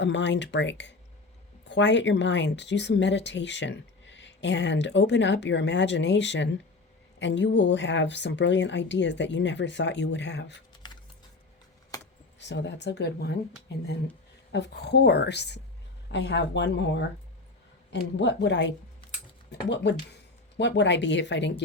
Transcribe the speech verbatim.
a mind break. Quiet your mind, do some meditation, and open up your imagination, and you will have some brilliant ideas that you never thought you would have. So that's a good one. And then, of course, I have one more. And what would I, what would, what would I be if I didn't give